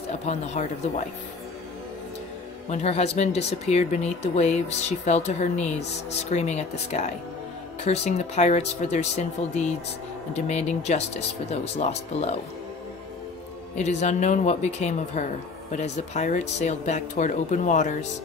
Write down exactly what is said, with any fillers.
upon the heart of the wife. When her husband disappeared beneath the waves, she fell to her knees, screaming at the sky, cursing the pirates for their sinful deeds and demanding justice for those lost below. It is unknown what became of her, but as the pirates sailed back toward open waters,